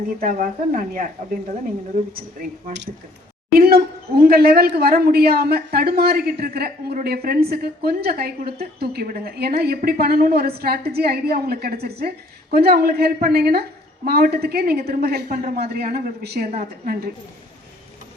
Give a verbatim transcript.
சங்கீதாவாக நான் யார் அப்படின்றத நீங்க நிரூபிச்சிருக்கிறீங்க. வாழ்த்துக்கள். இன்னும் உங்க லெவலுக்கு வர முடியாம தடுமாறிக்கிட்டு இருக்கிற உங்களுடைய ஃப்ரெண்ட்ஸுக்கு கொஞ்சம் கை கொடுத்து தூக்கி விடுங்க. ஏன்னா எப்படி பண்ணணும்னு ஒரு ஸ்ட்ராட்டஜி ஐடியா உங்களுக்கு கிடைச்சிருச்சு. கொஞ்சம் அவங்களுக்கு ஹெல்ப் பண்ணீங்கன்னா மாவட்டத்துக்கே நீங்க திரும்ப ஹெல்ப் பண்ற மாதிரியான ஒரு விஷயம் தான் அது. நன்றி.